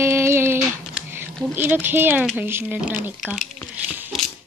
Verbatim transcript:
예, 예, 예. 꼭 이렇게 해야 변신된다니까.